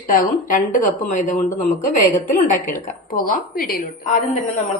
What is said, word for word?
ഇഷ്ടാകും. രണ്ട് കപ്പ് മൈദ കൊണ്ട് നമുക്ക് വേഗത്തിൽ ഉണ്ടാക്കിയെടുക്കാം. പോകാം വീഡിയോയിലോട്ട്. ആദ്യം തന്നെ നമ്മൾ